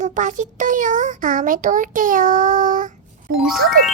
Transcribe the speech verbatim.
너무 맛있어요. 다음에 또 올게요. 너무 사기